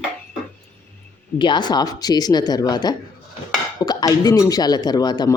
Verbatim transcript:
gas off చేసిన తర్వాత ఒక ఐదు నిమిషాల తర్వాత